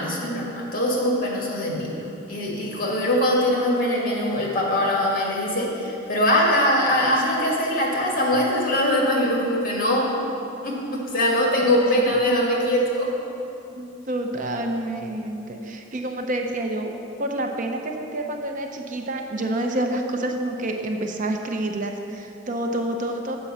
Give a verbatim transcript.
Señor, todos somos penosos de mí. Y, y pero cuando tiene más pena, viene el papá o la mamá y le dice, pero haga, haga que hacer en la casa, muéstraselo a los demás. Y yo como que no, o sea, no tengo pena, déjame quieto. Totalmente. Y como te decía yo, por la pena que sentía cuando era chiquita, yo no decía las cosas como que empezaba a escribirlas, todo, todo, todo, todo.